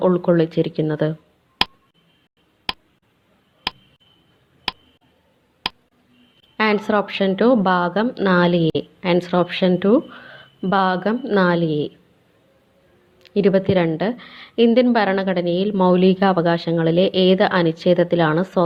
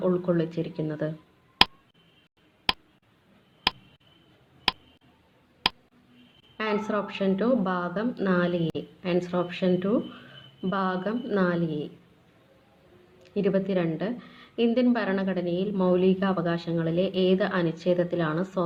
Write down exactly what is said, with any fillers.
ഉൾക്കൊള്ളിച്ചിരിക്കുന്നത്. Answer option to ഭാഗം നാല് A. Answer option to ഭാഗം നാല് എ. ഇരുപത്തിരണ്ട്. ഇന്ത്യൻ ഭരണഘടനയിൽ മൗലിക അവകാശങ്ങളിലെ ഏത് അനുച്ഛേദത്തിലാണ്